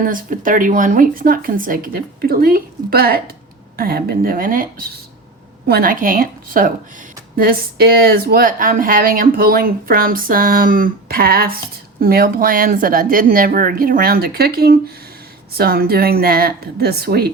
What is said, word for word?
this for thirty-one weeks, not consecutively, but I have been doing it when I can't. So this is what I'm having. I'm pulling from some past meal plans that I did never get around to cooking. So I'm doing that this week.